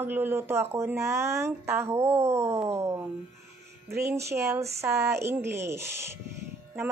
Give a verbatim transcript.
Magluluto ako ng tahong. Green shell sa English.